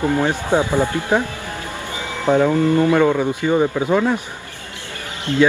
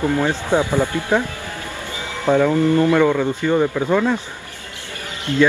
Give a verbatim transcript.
como esta palapita para un número reducido de personas y ya